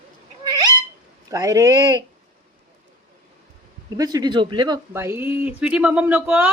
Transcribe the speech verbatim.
काय रे? ही बघ स्वीटी झोपले बघ. बाई स्वीटी मम्मम नको.